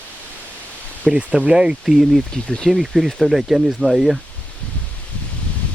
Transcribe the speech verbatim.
переставляють ті нитки. Зачем їх переставляти, я не знаю. Я